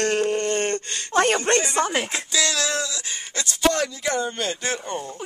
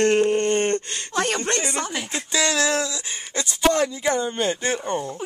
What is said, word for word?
Why are you playing Sonic? It's fun, you gotta admit, dude. Oh.